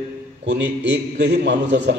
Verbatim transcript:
कोणी एकही माणूस असा